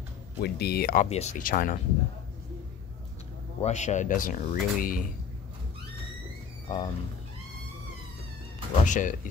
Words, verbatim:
would be obviously China. Russia doesn't really, um, Russia